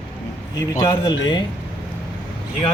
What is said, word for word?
ಈ ವಿಚಾರದಲ್ಲಿ